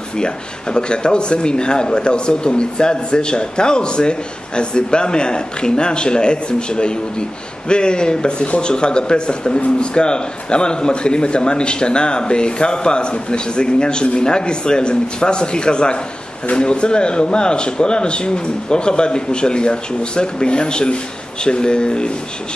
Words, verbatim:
כפייה. אבל כשאתה עושה מנהג ואתה עושה אותו מצד זה שאתה עושה, אז זה בא מהבחינה של העצם של היהודי. ובשיחות של חג הפסח תמיד מוזכר למה אנחנו מתחילים את המה נשתנה בקרפס, מפני שזה עניין של מנהג ישראל, זה נתפס הכי חזק. אז אני רוצה לומר שכל האנשים, כל חב"דניק הוא שליח, שהוא עוסק בעניין של, של, של,